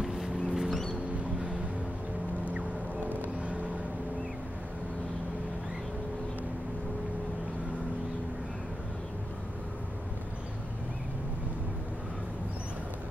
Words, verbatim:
(no speech)